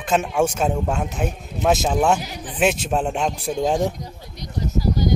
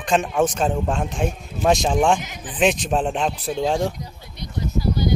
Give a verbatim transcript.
kan awskaan u baahan tahay ma sha Allah veg baa la dhahaa ku soo dhawaado